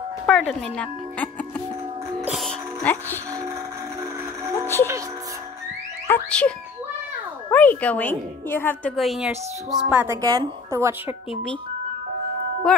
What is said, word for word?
Pardon me, Nak. Nach? Achoo. Achoo. Where are you going? You have to go in your spot again to watch your T V.